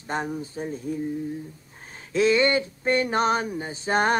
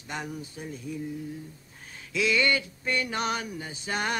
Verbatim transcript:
Bansal Hill. It's been on the side.